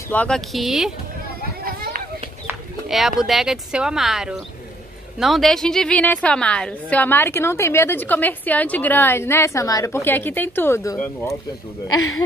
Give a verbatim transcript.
Logo aqui é a bodega de Seu Amaro. Não deixem de vir, né, Seu Amaro? É. Seu Amaro que não tem medo de comerciante grande, né, Seu Amaro? Porque aqui tem tudo. É, no alto tem tudo aí.